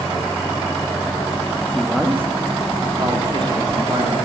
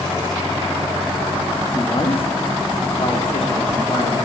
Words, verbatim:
Once? Okay.